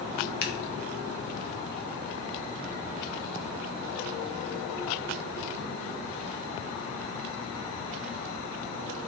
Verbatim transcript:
(no speech)